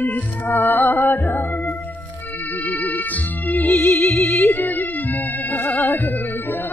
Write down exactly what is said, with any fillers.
사랑 이 시를 말해야